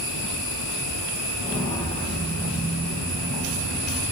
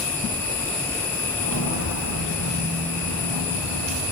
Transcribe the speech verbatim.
(no speech)